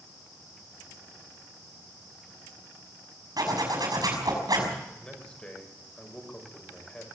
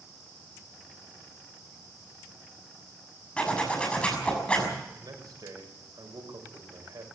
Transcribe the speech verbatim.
Next day, I woke up with my head